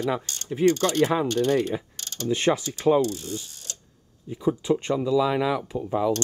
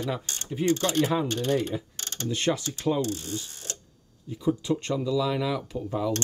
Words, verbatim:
Now, if you've got your hand in here and the chassis closes, you could touch on the line output valve